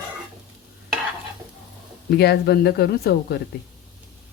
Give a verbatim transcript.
मी gas बंद करून सर्व करते.